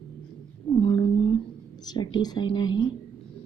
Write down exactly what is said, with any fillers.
म्हणून साठी साइन आहे.